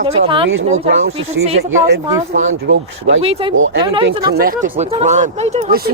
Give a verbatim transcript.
no, we can't. reasonable no, grounds to seize it, if you find drugs, right, or anything connected with crime. Listen.